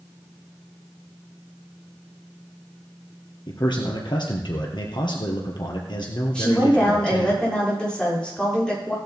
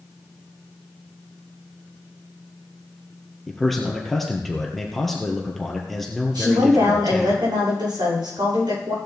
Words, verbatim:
A person unaccustomed to it may possibly look upon it as no She very went different out and thing. let them out of the cells, calling the